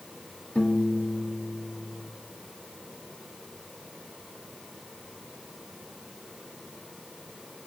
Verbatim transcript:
(no speech)